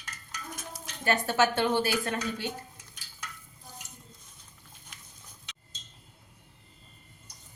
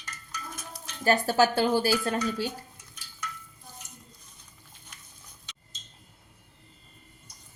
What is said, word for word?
जास्त पातळ होऊ द्यायचं नाही पीठ.